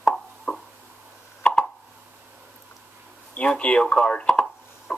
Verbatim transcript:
Yu-Gi-Oh card.